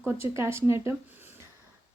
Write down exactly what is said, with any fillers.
കുറച്ച് കാഷ്നട്ടും